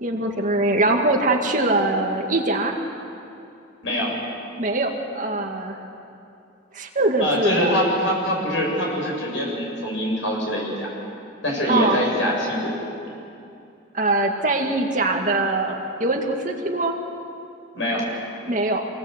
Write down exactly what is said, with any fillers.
英国铁门 A， 然后他去了意甲，没有，没有，呃，四个字。呃，就是他他他不是他不是直接从从英超去了意甲，但是也在意甲踢过。呃，在意甲的尤文图斯踢过？没有，没有。